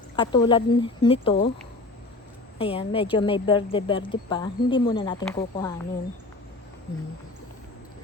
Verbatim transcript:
Katulad nito, ayan, medyo may berde-berde pa, hindi muna natin kukuhanin. Hmm.